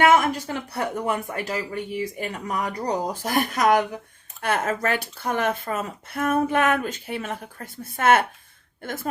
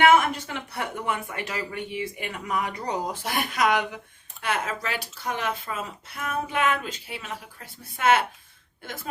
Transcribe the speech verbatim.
Now I'm just going to put the ones that I don't really use in my drawer. So I have uh, a red colour from Poundland, which came in like a Christmas set. It looks